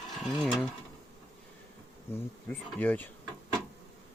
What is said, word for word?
Не. Плюс пять.